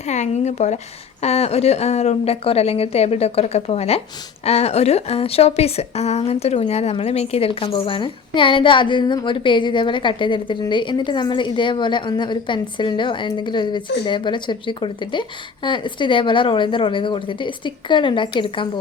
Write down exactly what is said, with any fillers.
ഹാങ്ങിങ് പോലെ ഒരു റൂം ഡെക്കോർ അല്ലെങ്കിൽ ടേബിൾ ഡെക്കോറൊക്കെ പോലെ ഒരു ഷോ പീസ് അങ്ങനത്തെ ഒരു ഊഞ്ഞാൽ നമ്മൾ മേക്ക് ചെയ്തെടുക്കാൻ പോവുകയാണ്. ഞാനിത് അതിൽ നിന്നും ഒരു പേജ് ഇതേപോലെ കട്ട് ചെയ്തെടുത്തിട്ടുണ്ട്. എന്നിട്ട് നമ്മൾ ഇതേപോലെ ഒന്ന് ഒരു പെൻസിലിൻ്റെയോ എന്തെങ്കിലും ഒരു വെച്ചിട്ട് ഇതേപോലെ ചുരുട്ടി കൊടുത്തിട്ട് ജസ്റ്റ് ഇതേപോലെ റോൾ ചെയ്ത് റോൾ ചെയ്ത് കൊടുത്തിട്ട് സ്റ്റിക്കുകൾ ഉണ്ടാക്കി എടുക്കാൻ പോകും.